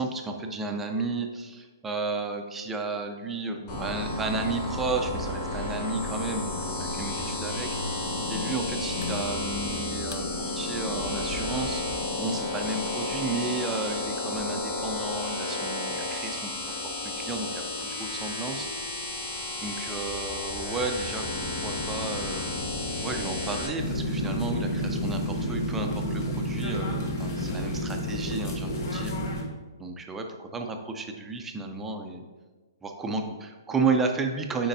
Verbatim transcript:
parce qu'en fait, j'ai un ami, heu, qui a lui, heu, bon, pas un pas un ami proche, mais ça reste un ami quand même, on a fait mes études avec et lui, en fait, il a, mmh, il est, heu, courtier, heu, en assurance. Bon, c'est pas le même produit, mais heu, il est quand même indépendant, il a son il a créé son propre portefeuille client, donc il y a beaucoup de ressemblances. Donc heu, ouais, déjà, pourquoi pas, heu, ouais, lui en parler parce que finalement, oui, la création d'un portefeuille, peu importe le produit, heu, enfin, c'est la même stratégie, hein, j'ai envie de dire. Donc heu, ouais, pourquoi pas me rapprocher de lui finalement et voir comment comment il a fait lui quand il a